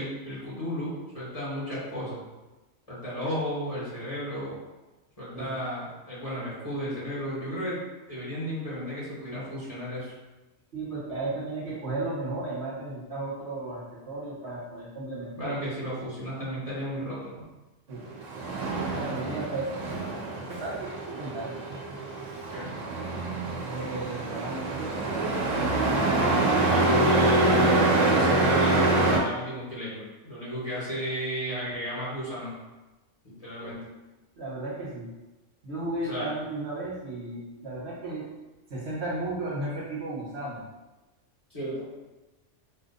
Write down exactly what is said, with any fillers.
el Cthulhu suelta muchas cosas. Suelta el ojo, el cerebro, suelta, eh, bueno, el escudo y el cerebro. Yo creo que deberían de implementar que se pudiera fusionar eso. Sí, porque a esto tiene que coger lo mejor, además necesitas otros accesorios para poder complementar. Claro que si lo fusionas también estaría muy roto, ¿no? Sí. Lo único que hace es agregar más gusanos, literalmente. La verdad que sí. Yo jugué o sea, una vez y la verdad que se centra mucho en ese tipo de gusanos. Cierto.